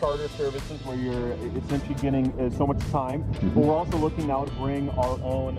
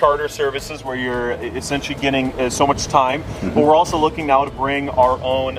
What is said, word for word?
charter services where you're essentially getting uh, so much time, mm-hmm. but we're also looking now to bring our own